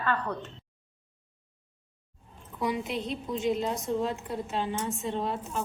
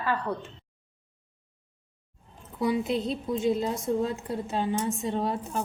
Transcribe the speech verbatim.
आहोत. कोणतेही पूजेला सुरुवात करताना सर्वात